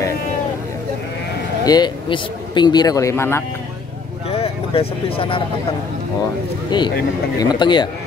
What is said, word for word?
Ya wis ping pira kok manak? Ya lebih sepisan arep meteng. Oh, iya. Meteng ya.